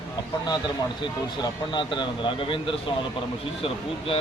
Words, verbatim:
ಅಪ್ಪಣ್ಣಾತರ ಮಾಡಿಸಿ ತೋರಿಸಿದ ಅಪ್ಪಣ್ಣಾತರ ರಾಘವೇಂದ್ರ ಸ್ವಾಮಿ ಪರಮ ಶಿಷ್ಯರ ಪೂಜ್ಯ